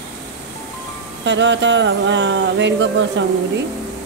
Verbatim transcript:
తర్వాత వేణుగోపాల స్వామి గుడి,